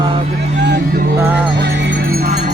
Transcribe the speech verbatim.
uh,